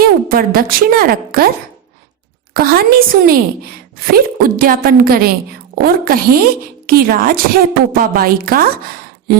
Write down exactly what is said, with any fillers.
के ऊपर दक्षिणा रखकर कहानी सुने, फिर उद्यापन करें और कहें कि राज है पोपाबाई का